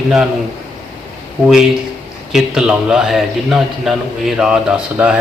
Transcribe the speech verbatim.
ਜਿਨ੍ਹਾਂ ਨੂੰ ਉਹ ਇਹ ਚਿੱਤ ਲਾਉਂਦਾ ਹੈ, ਜਿਨ੍ਹਾਂ ਜਿਨ੍ਹਾਂ ਨੂੰ ਇਹ ਰਾਹ ਦੱਸਦਾ ਹੈ।